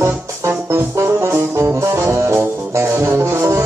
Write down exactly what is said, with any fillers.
(no speech)